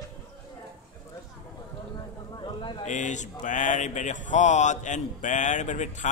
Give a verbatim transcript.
It's very very hot and very very tough.